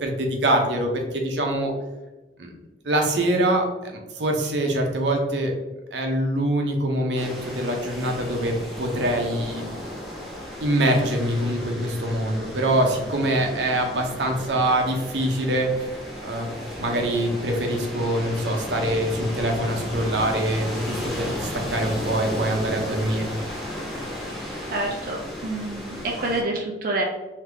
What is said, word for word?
per dedicarglielo, perché diciamo, mhmm, la sera, ehm, forse certe volte è l'unico momento della giornata dove potrei immergermi comunque in questo mondo, però siccome è abbastanza difficile, uhm, magari preferisco, non so, stare sul telefono a scrollare, giusto per staccare un po' e poi andare a dormire. Certo, mhmm, e qual è del tutto le